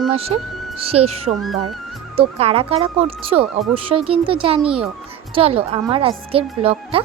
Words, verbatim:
মাসের শেষ সোমবার। তো কারা কারা করছো অবশ্যই কিন্তু জানিও। চলো আমার আজকের ব্লগটা